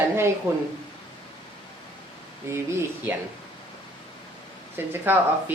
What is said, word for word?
ให้คุณวีวีเขียนฉันจะเข้าออฟฟิศ